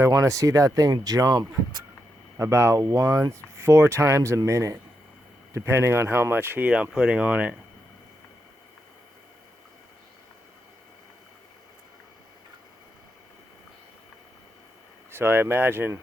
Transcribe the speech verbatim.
I want to see that thing jump about one, four times a minute, depending on how much heat I'm putting on it. So I imagine